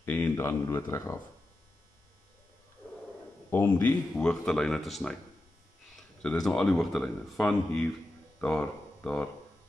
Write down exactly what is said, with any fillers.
en dan loodreg af. Om die hoogtelyne te sny. So dis nou al die hoogtelyne, van hier, daar, daar,